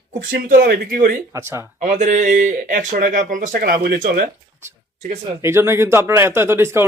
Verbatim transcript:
খুব সীমিত লাভে বিক্রি করি। আচ্ছা, আমাদের এই একশো টাকা পঞ্চাশ টাকা লাভ হইলে চলে। ঠিক আছে, এই জন্য কিন্তু আপনারা এত এত ডিসকাউন্ট